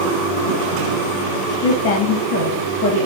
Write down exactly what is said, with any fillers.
You stand here for the